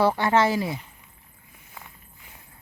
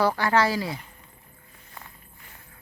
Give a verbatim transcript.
ดอกอะไรเนี่ย